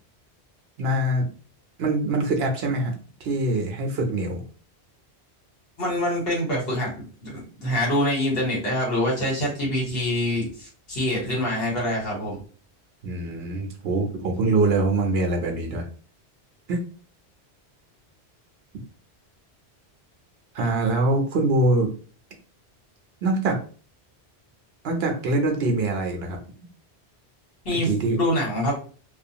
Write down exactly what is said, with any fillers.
น่ามันมันคือแอปใช่ไหมฮะที่ให้ฝึกนิ้วมันมันเป็นแบบฝึกหัดหาดูในอินเทอร์เน็ตนะครับหรือว่าใช้ ChatGPT ครีเอทขึ้นมาให้ก็ได้ครับผมอืมโหผมเพิ่งรู้เลยว่ามันมีอะไรแบบนี้ด้วยอ่าแล้วคุณบูนอกจากนอกจากเล่นดนตรีมีอะไรอีกนะครับมีเมื่อกี้ที่ดูหนังครับ